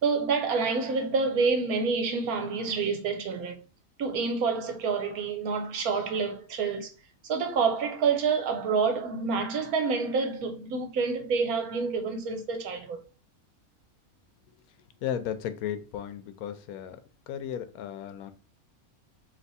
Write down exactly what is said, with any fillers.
So that aligns with the way many Asian families raise their children to aim for the security, not short lived thrills. So the corporate culture abroad matches the mental blu- blueprint they have been given since their childhood. Yeah, that's a great point because uh, career uh,